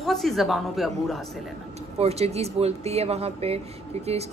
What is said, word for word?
बहुत सी ज़बानों पे अबूर हासिल है ना। पोर्चुगीज़ बोलती है वहाँ पे क्योंकि